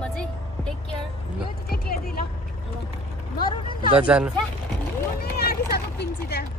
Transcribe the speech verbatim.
मजे take care यो take care दिला नरुनु त जानु यो नै आदि साको पिन्ची त्यहाँ